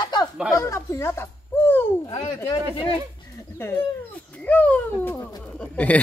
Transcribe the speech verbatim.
Baru nak binatang. Uh. Ayo, sini.